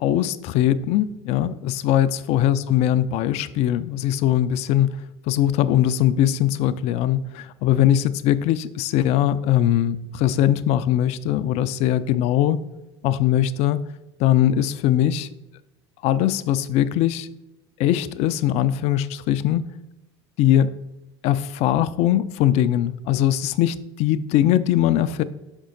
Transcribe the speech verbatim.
austreten, ja? Es war jetzt vorher so mehr 'n Beispiel, was ich so 'n bisschen versucht habe, um das so 'n bisschen zu erklären. Aber wenn ich's jetzt wirklich sehr, ähm, präsent machen möchte oder sehr genau machen möchte, dann ist für mich alles, was wirklich echt ist, in Anführungsstrichen, die Erfahrung von Dingen. Also, es ist nicht die Dinge, die man erfährt